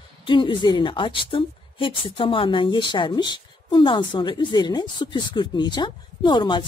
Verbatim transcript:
Dün üzerini açtım. Hepsi tamamen yeşermiş. Bundan sonra üzerine su püskürtmeyeceğim. Normal